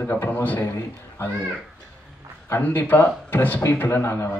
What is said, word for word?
அதுக்கப்புறமும் சரி, அது கண்டிப்பாக ப்ரெஸ் பீப்புளை நாங்கள் வந்து